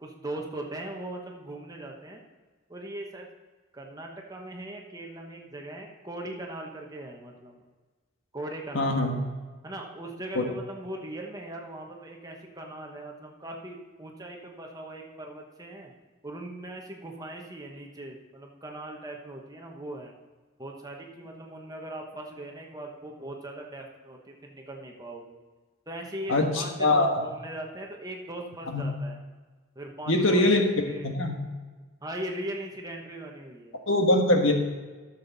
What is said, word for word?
कुछ दोस्त होते हैं वो मतलब घूमने जाते हैं, और ये शायद कर्नाटका में है या केरला में एक जगह है कोड़ी कनाल करके है, मतलब कोड़े हाँ कनाल, हाँ। है ना। उस जगह पे मतलब वो रियल में है यार, वहां पर एक ऐसी कनाल है, मतलब काफी ऊंचाई पे बसा हुआ एक पर्वत से है, और उनमें ऐसी गुफाएं सी है नीचे, मतलब कनाल टाइप में होती है ना, वो है बहुत सारी की, मतलब उनमें अगर आप फंस गए ना एक बार, वो बहुत ज्यादा डेप्थ में होती है, फिर निकल नहीं पाओगे। तो ऐसे ही एक पांच छह अच्छा। दोस्त घूमने जाते हैं, तो एक दोस्त फंस हाँ, जाता है, फिर ये पांचों तो रियल दोस्त एस्टेट है फिर। ना। हाँ ये रियल इंसिडेंट भी बनी हुई है। तो वो बंद कर दिया।